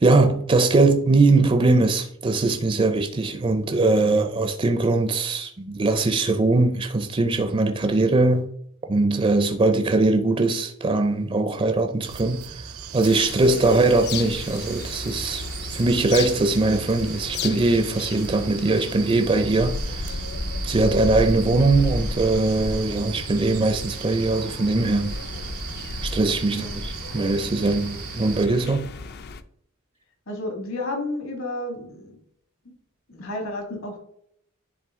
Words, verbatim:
Ja, dass Geld nie ein Problem ist, das ist mir sehr wichtig und äh, aus dem Grund lasse ich ruhen. Ich konzentriere mich auf meine Karriere und äh, sobald die Karriere gut ist, dann auch heiraten zu können. Also ich stress da heiraten nicht. Also das ist für mich reicht, dass sie meine Freundin ist. Ich bin eh fast jeden Tag mit ihr, ich bin eh bei ihr. Sie hat eine eigene Wohnung und äh, ja, ich bin eh meistens bei ihr, also von dem her stress ich mich da nicht, um ehrlich zu sein. Und bei dir so? Also wir haben über Heiraten auch